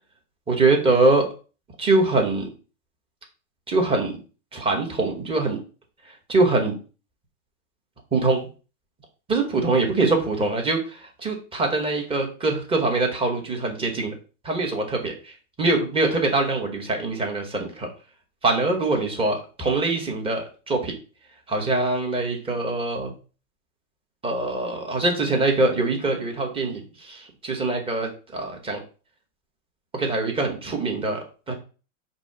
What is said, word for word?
我觉得就很就很传统，就很就很普通，不是普通，也不可以说普通啊，就就他的那一个各各方面的套路就是很接近的，他没有什么特别，没有没有特别到让我留下印象的深刻。反而如果你说同类型的作品，好像那一个呃，好像之前那个有一个有一套电影，就是那个呃讲，OK，它有一个很出名的的